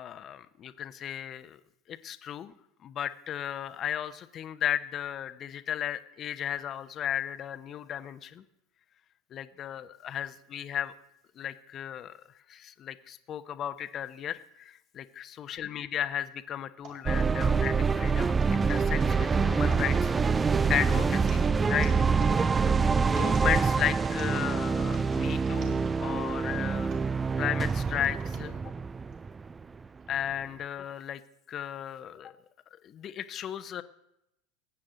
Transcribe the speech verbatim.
um, you can say it's true, but uh, I also think that the digital a- age has also added a new dimension, like the has we have like uh, s- like spoke about it earlier. Like social media has become a tool where democratic freedom intersects with human rights advocacy, right? Movements like uh, Me Too or uh, climate strikes and uh, like uh, the, it shows uh,